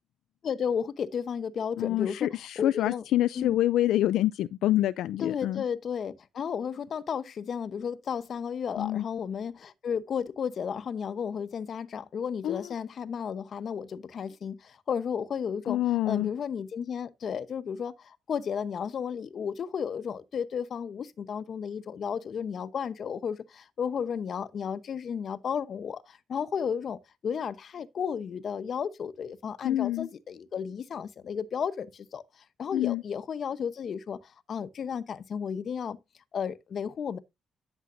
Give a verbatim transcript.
对对，我会给对方一个标准，比哦，如说是说实话我觉得听的是嗯。微微的有点紧绷的感觉，对嗯。对对，然后我会说到到时间了，比如说到三个月了，然嗯。后我们就是过过节了，然后你要跟我回去见家长，如果你觉得现哦。在太慢了的话，那我就不开心。或者说我会有一种，嗯，比如哦。说你今天对，就是比如说过节了，你要送我礼物，就会有一种对对方无形当中的一种要求，就是你要惯着我，或者说或者说你要你要这个事情你要包容我，然后会有一种有点儿太过于地要求对方按照自嗯。己的一个理想型的一个标准去走。然后也嗯。也会要求自己说，啊，这段感情我一定要，呃，维护我们